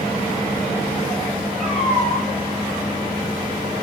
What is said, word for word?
(no speech)